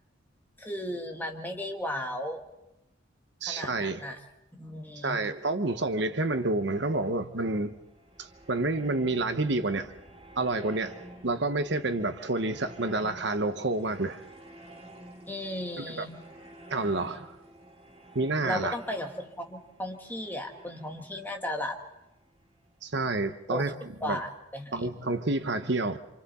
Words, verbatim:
คือมันไม่ได้ว้าวขนาดใช่นั้นอ่ะอืมใช่เพราะผมส่งลิสต์ให้มันดูมันก็บอกว่าแบบมันมันไม่มันมีร้านที่ดีกว่าเนี้ยอร่อยกว่าเนี้ยแล้วก็ไม่ใช่เป็นแบบทัวริสต์อะมันจะราคาโลคอลมากเลยอืก็เลยแบบมเอาเหรอมีหน้าเราก็ล่ะต้องไปกับคนท้องท้องที่อ่ะคนท้องที่น่าจะแบบใช่ต้โอเคองให้คนกว่าแบบไปหาท้องท้องที่พาเที่ยว